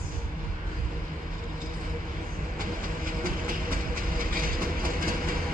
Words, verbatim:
(no speech)